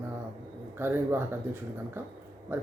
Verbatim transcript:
కార్యనిర్వాహక అధ్యక్షుడు కనుక